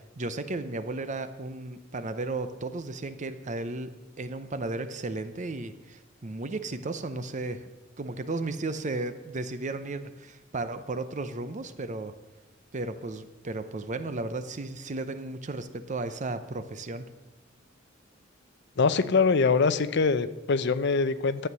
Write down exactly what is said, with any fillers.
Yo sé que mi abuelo era un panadero, todos decían que a él era un panadero excelente y muy exitoso, no sé, como que todos mis tíos se decidieron ir para, por otros rumbos, pero, pero pues, pero pues bueno, la verdad sí, sí le tengo mucho respeto a esa profesión. No, sí, claro, y ahora sí que pues yo me di cuenta